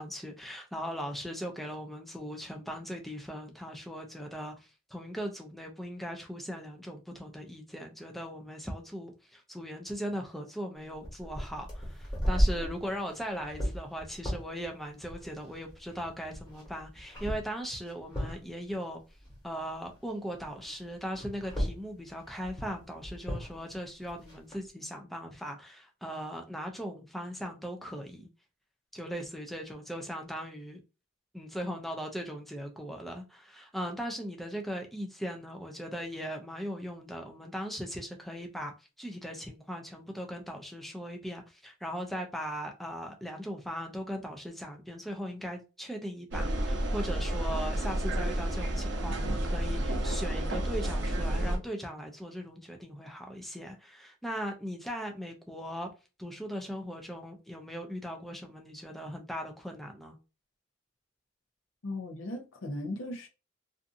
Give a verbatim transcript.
去，然后老师就给了我们组全班最低分。他说觉得同一个组内不应该出现两种不同的意见，觉得我们小组组员之间的合作没有做好。但是如果让我再来一次的话，其实我也蛮纠结的，我也不知道该怎么办。因为当时我们也有呃问过导师，但是那个题目比较开放，导师就说这需要你们自己想办法，呃哪种方向都可以，就类似于这种，就相当于嗯最后闹到这种结果了。嗯，但是你的这个意见呢，我觉得也蛮有用的。我们当时其实可以把具体的情况全部都跟导师说一遍，然后再把呃两种方案都跟导师讲一遍，最后应该确定一版，或者说下次再遇到这种情况，我们可以选一个队长出来，让队长来做这种决定会好一些。那你在美国读书的生活中，有没有遇到过什么你觉得很大的困难呢？嗯，我觉得可能就是